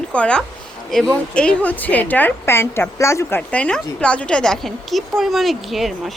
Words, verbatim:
করা এবং এই হচ্ছে এটার প্যান্টটা প্লাজো কাট, তাই না? প্লাজোটা দেখেন কি পরিমাণে ঘের, মাশাআল্লাহ।